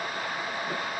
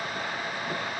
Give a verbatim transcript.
(no speech)